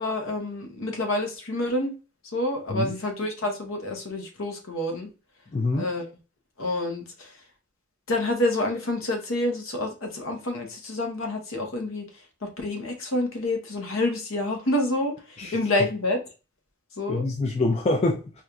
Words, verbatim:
ähm, mittlerweile Streamerin, so, aber sie Mhm. ist halt durch Tanzverbot erst so richtig groß geworden. Mhm. Äh, und dann hat er so angefangen zu erzählen, so zu, als am Anfang, als sie zusammen waren, hat sie auch irgendwie noch bei ihrem Ex-Freund gelebt, für so ein halbes Jahr oder so, im gleichen Bett. Ja, So. das ist nicht normal.